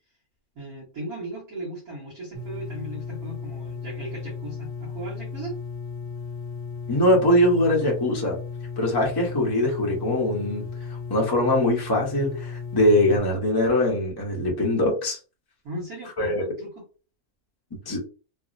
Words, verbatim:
Eh, tengo amigos que les gusta mucho ese juego y también les gusta juegos como Jack el Yakuza. ¿Has jugado al Yakuza? No he podido jugar a Yakuza, pero ¿sabes qué descubrí? Descubrí como un- una forma muy fácil de ganar dinero en, en el Sleeping Dogs. No, en serio, ¿cuál, cuál es tu Fue, truco?